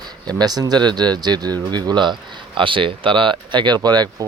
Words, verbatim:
মেসেঞ্জারের যে রোগীগুলা আসে তারা একের পর এক